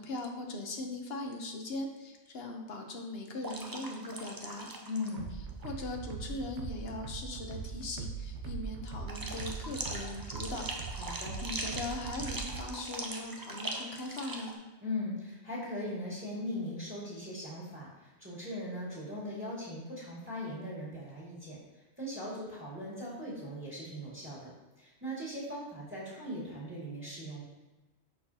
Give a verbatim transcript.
票或者限定发言时间，这样保证每个人都能够表达。嗯，或者主持人也要适时的提醒，避免讨论被个别人主导。好的，你觉得还有哪些方式能让讨论更开放呢？嗯，还可以呢，先匿名收集一些想法，主持人呢主动的邀请不常发言的人表达意见，分小组讨论再汇总也是挺有效的。那这些方法在创业团队里面适用。